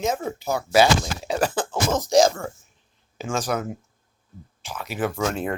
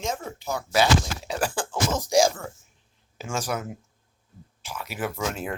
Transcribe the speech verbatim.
never talk badly, almost ever, unless I'm talking to him for an ear